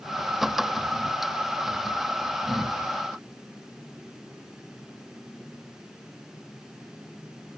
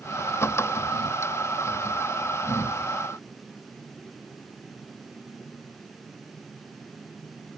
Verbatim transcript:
(no speech)